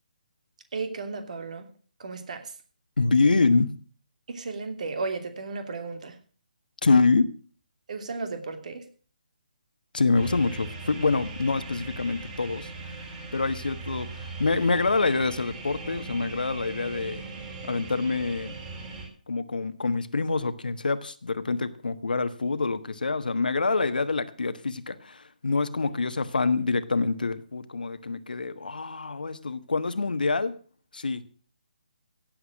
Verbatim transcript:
Hey, ¿qué onda, Pablo? ¿Cómo estás? Bien, Excelente. Oye, te tengo una pregunta. sí, ¿Te gustan los deportes? sí, me gustan mucho. Fue- Bueno, no específicamente todos, pero hay cierto... Me, me agrada la idea de hacer deporte, o sea, me agrada la idea de aventarme como con, con mis primos o quien sea, pues de repente como jugar al fútbol o lo que sea, o sea, me agrada la idea de la actividad física. No es como que yo sea fan directamente del fútbol, como de que me quede, oh, esto. Cuando es mundial, sí.